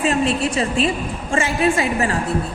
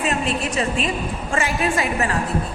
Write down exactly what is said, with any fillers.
से हम लेके चलते हैं और राइट हैंड साइड बना देंगे।